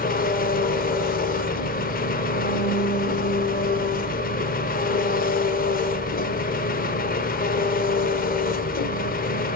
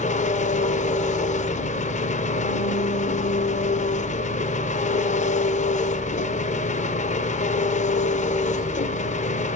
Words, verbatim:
(no speech)